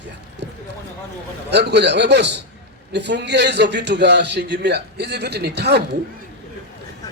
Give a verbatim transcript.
Hebu ngoja, wewe boss, nifungie hizo vitu vya shilingi mia. Hizi vitu ni tamu.